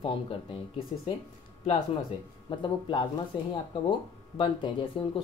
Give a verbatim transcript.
Form करते हैं। किससे? प्लाज्मा से। मतलब वो प्लाज्मा से ही आपका वो बनते हैं। जैसे उनको